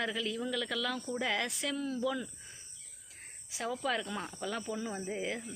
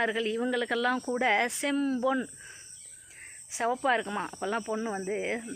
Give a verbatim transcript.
இவங்களுக்கெல்லாம் கூட செம்பொன் சிவப்பாக இருக்குமா. அப்போல்லாம் பொண்ணு வந்து